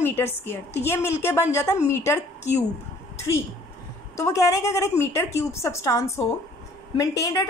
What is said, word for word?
Metre square, तो ये मिलके बन जाता है मीटर क्यूब थ्री। तो वो कह रहे हैं कि अगर एक मीटर क्यूब सब्सटेंस हो मेंटेन्ड एट